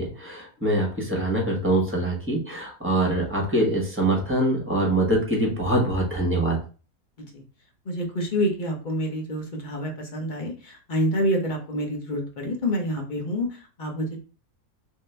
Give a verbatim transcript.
मैं आपकी सराहना करता हूँ सलाह की और आपके इस समर्थन और मदद के लिए बहुत-बहुत धन्यवाद। जी, मुझे खुशी हुई कि आपको मेरी जो सुझाव है पसंद आए। आइंदा भी अगर आपको मेरी ज़रूरत पड़ी तो मैं यहाँ पे हूँ। आप मुझे